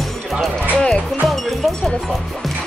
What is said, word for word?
네, 금방 금방 찾았어.